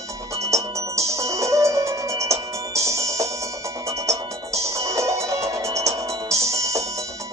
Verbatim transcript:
(no speech)